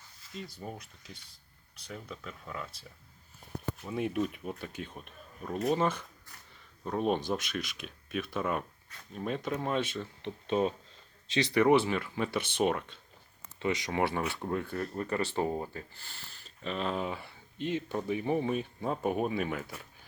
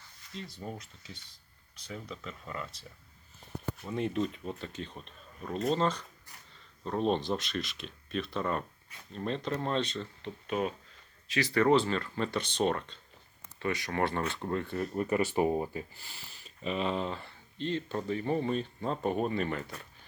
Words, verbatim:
І знову ж таки псевдоперфорація. Вони йдуть в от таких от рулонах. Рулон завширшки півтора метра майже. Тобто чистий розмір метр сорок. Той, що можна використовувати. І продаємо ми на погонний метр.